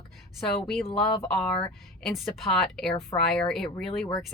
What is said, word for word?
So we love our Instapot air fryer. It really works